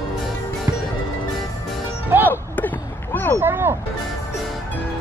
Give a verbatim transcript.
Oh! Oh!